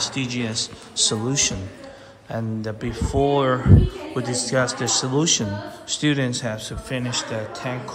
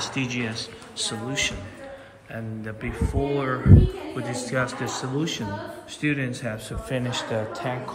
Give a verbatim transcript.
D G S solution. And before we discuss the solution, students have to finish the tank